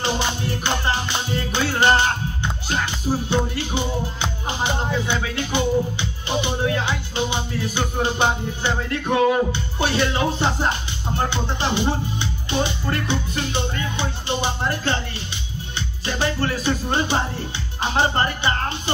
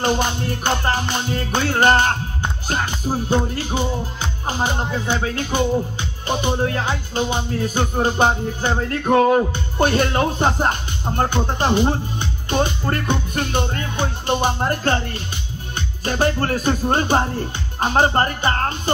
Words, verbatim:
Lawani kota moni guira Saksun toligo Amar loke sabai niko Otolo ya ais lawani susur badi sabai niko Oi hello sasa Amar kota tahun Kod puri khub sundori Voice law amar gari Sabai bule susur badi Amar bari dam